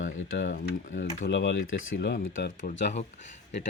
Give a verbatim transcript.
এটা ধুলাবালিতে ছিল। আমি তারপর যা হোক এটা